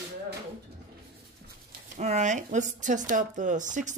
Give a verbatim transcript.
All right, let's test out the six